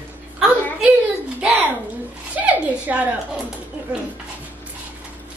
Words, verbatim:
I'm yeah. ears down. She didn't get shot up. Oh, mm-mm.